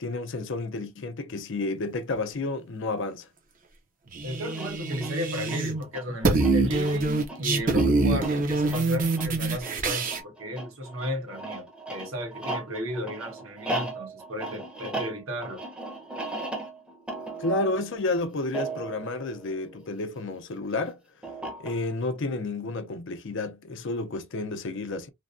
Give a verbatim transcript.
tiene un sensor inteligente que si detecta vacío, no avanza. En todo momento se utilizaría para Lily, porque es donde más tiene y el jugador tiene que separar porque él después no entra, ¿no? Eh, sabe que tiene prohibido orinarse en el niño, entonces por ende prefiere evitarlo. Claro, eso ya lo podrías programar desde tu teléfono celular. Eh, no tiene ninguna complejidad, es solo cuestión de seguir las